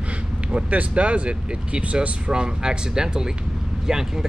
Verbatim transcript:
What this does, it, it keeps us from accidentally yanking the